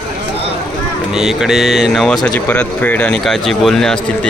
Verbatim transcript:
आणि इकडे नवसाची परतफेड आणि काय जी बोलणे असतील ते